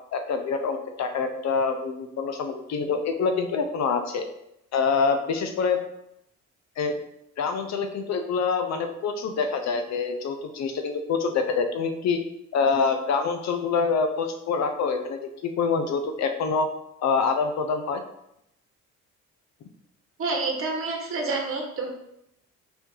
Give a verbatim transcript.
একটা বিরাট অঙ্কের টাকার একটা উম, পণ্য সামগ্রী কিনলো, এগুলো কিন্তু এখনো আছে। আহ বিশেষ করে এ, গ্রাম অঞ্চলে কিন্তু এগুলা মানে প্রচুর দেখা যায়, যে যৌতুক জিনিসটা কিন্তু প্রচুর দেখা যায়। তুমি কি আহ গ্রাম অঞ্চল গুলার খোঁজ খবর রাখো, এখানে যে কি পরিমাণ যৌতুক এখনো আহ আদান প্রদান হয়? হ্যাঁ, এটা আমি আসলে জানি। তো